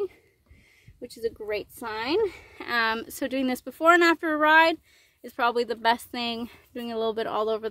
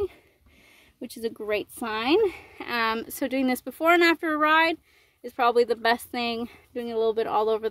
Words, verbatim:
which is a great sign. Um, so doing this before and after a ride is probably the best thing. Doing a little bit all over